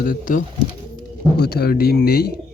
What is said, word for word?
তো কোথাও ডিম নেই।